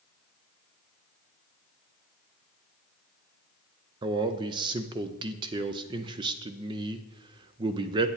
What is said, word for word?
How all these simple details interested me will be read